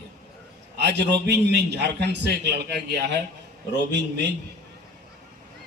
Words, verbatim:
आज रोबिन मिंज झारखंड से एक लड़का गया है, रोबिन मिंज